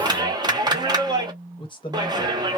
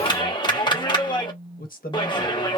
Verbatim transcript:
What's the message?